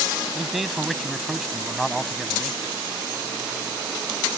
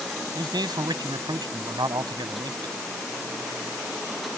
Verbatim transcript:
Those days for which you reproached me were not altogether wasted.